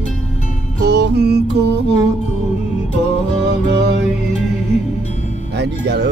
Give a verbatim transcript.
Không có tung baray. Này đi giờ